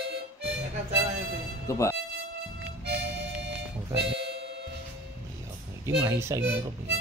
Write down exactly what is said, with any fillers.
Akan caranya coba. Makanya. Di mahisa yung